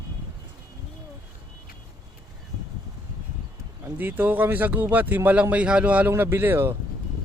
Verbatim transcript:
Andito kami sa gubat, himalang may halo-halong nabili oh.